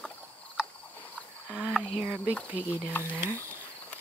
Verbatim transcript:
I hear a big piggy down there.